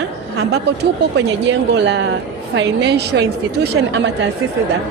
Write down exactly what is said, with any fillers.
ambapo tupo kwenye jengo la financial institution ama taasisi za